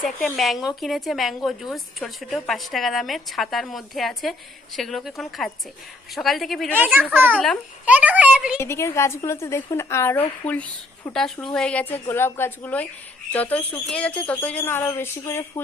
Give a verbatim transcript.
একটা ম্যাঙ্গো কিনেছে, mango juice ছোট ছোট পাঁচ টাকা দামের ছাতার মধ্যে আছে, সেগুলোকে এখন খাচ্ছে। সকাল থেকে ভিডিওটা শুরু করে দিলাম। এদিকের গাছগুলোতে দেখুন আরো ফুল ফুটা শুরু হয়ে গেছে, গোলাপ গাছগুলোয় যতই শুকিয়ে যাচ্ছে ততই যেন আরো বেশি করে ফুল